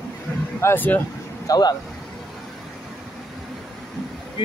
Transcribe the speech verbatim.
哎，行，找不了了。